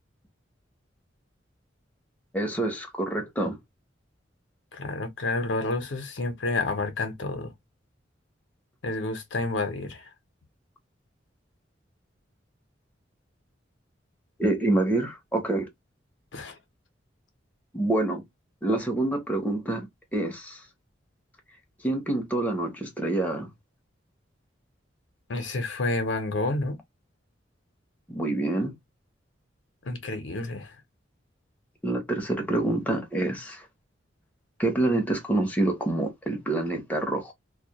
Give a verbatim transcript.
Eso es correcto. Claro, claro, los rusos siempre abarcan todo. Les gusta invadir. Eh, ¿invadir? Ok. Bueno, la segunda pregunta es, ¿quién pintó la noche estrellada? Ese fue Van Gogh, ¿no? Muy bien. Increíble. La tercera pregunta es, ¿qué planeta es conocido como el planeta rojo?